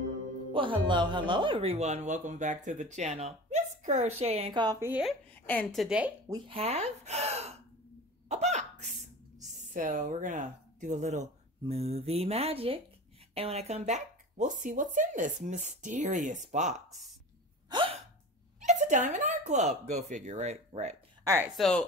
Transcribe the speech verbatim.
Well, hello, hello everyone. Welcome back to the channel. It's Crochet and Coffee here. And today we have a box. So we're gonna do a little movie magic. And when I come back, we'll see what's in this mysterious box. It's a Diamond Art Club. Go figure, right? Right. All right, so